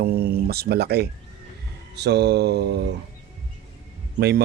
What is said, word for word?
yung mas malaki. So may